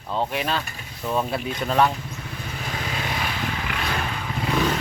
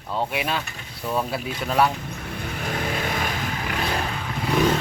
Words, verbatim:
Okay na. So hanggang dito na lang.